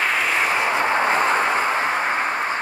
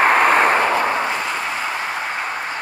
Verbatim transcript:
(no speech)